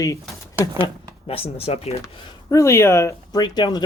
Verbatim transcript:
messing this up here. Really uh, break down the